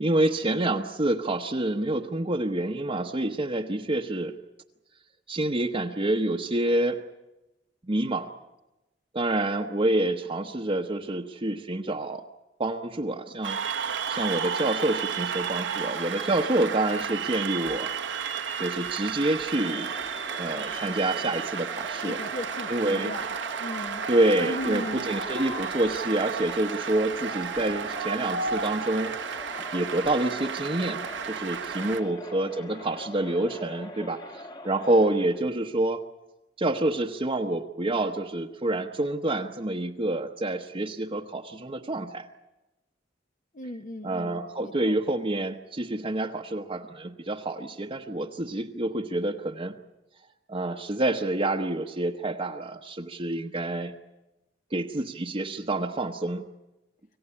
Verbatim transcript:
因为前两次考试没有通过的原因嘛，所以现在的确是心里感觉有些迷茫。当然我也尝试着就是去寻找帮助啊，向向我的教授去寻求帮助啊。我的教授当然是建议我就是直接去，呃，参加下一次的考试。一鼓作气因为是吧？嗯。对，对，不仅是一鼓作气，而且就是说自己在前两次当中也得到了一些经验，就是题目和整个考试的流程，对吧？然后也就是说，教授是希望我不要就是突然中断这么一个在学习和考试中的状态。嗯嗯呃，嗯，后对于没错。后面继续参加考试的话可能比较好一些，但是我自己又会觉得可能，呃，实在是压力有些太大了，是不是应该给自己一些适当的放松。